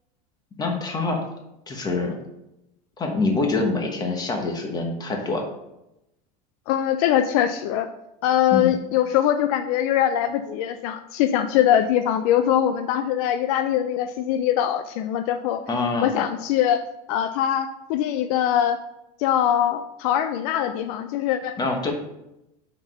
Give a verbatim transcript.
那它就是它，你不会觉得每天下机时间太短吗？嗯，这个确实，呃，嗯有时候就感觉有点儿来不及想去想去的地方，比如说我们当时在意大利的那个西西里岛停了之后，我啊想去呃它附近一个叫陶尔米纳的地方，就是那就